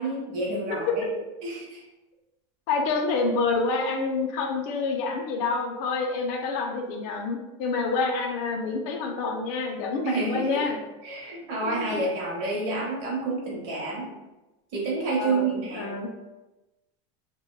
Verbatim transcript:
Vậy được rồi. Hai Trâm thì mời qua ăn không chứ giảm gì đâu. Thôi em đã có lòng thì chị nhận. Nhưng mà qua ăn là miễn phí hoàn toàn nha. Dẫn bạn qua nha. Thôi hai vợ chồng đi cho ấm ấm cúng tình cảm. Chị tính khai trương Ừ, như nào? ừ.